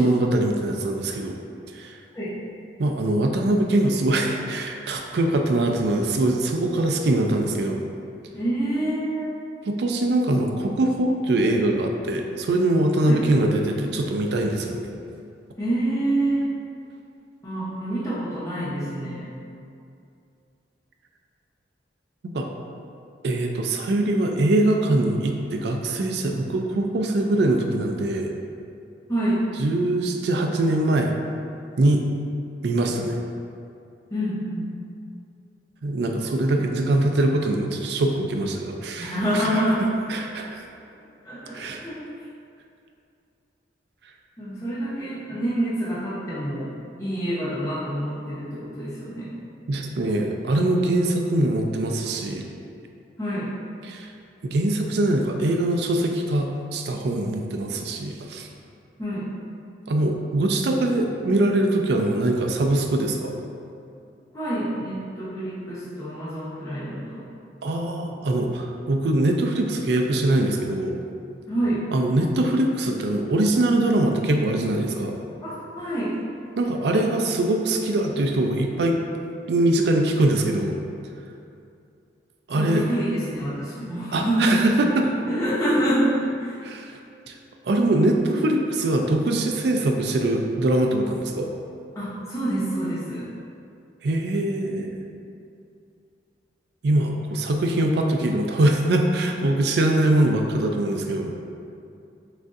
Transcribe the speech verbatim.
物語みたいなやつなんですけど、はい。まあ、あの、渡辺謙がすごいかっこよかったなっていうのは、すごい、そこから好きになったんですけど、ええ、今年なんかあの、国宝っていう映画があって、それにも渡辺はい。謙が出てて、ちょっと見たいんですよね。ええ、あー、これ見たことないですね。なんか、えーと、さゆりは映画館に行って学生時代、僕高校生ぐらいの時なんで、はい。じゅうなな、はちねんまえに見ましたね。うん、うん。なんかそれだけ時間経ってることにもちょっとショックを受けましたが。でもそれだけ年月が経ってもいい映画だなと思ってるってことですよね。ですね、あれの原作も持ってますし、はい。原作じゃないのか、映画の書籍化した本も持ってますし、はい。あの、ご自宅で見られるときはあの何かサブスクですか？はい。ネットフリックスとアマゾンプライムと。ああー、あの、僕、ネットフリックス契約してないんですけど、はい。あの、ネットフリックスってあの、オリジナルドラマって結構あるじゃないですか。あ、はい。なんかあれがすごく好きだっていう人をいっぱい身近に聞くんですけど、あれ、それ無理ですね、私も。あれもネットフリックスが独自制作してるドラマってことなんですか？あ、そうです、そうです。へえ。今、こう作品をパッと聞いても多分僕知らないものばっかだと思うんですけど。